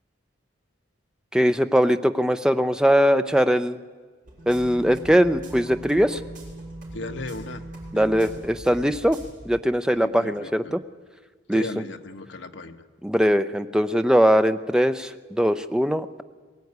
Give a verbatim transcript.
¿Qué dice Pablito? ¿Cómo estás? Vamos a echar el, el, ¿el qué? ¿El quiz de trivias? Sí, dale de una. Dale, ¿estás listo? Ya tienes ahí la página, Perfecto. ¿cierto? Sí, Listo. dale, ya tengo acá la página. Breve. Entonces lo voy a dar en tres, dos, uno.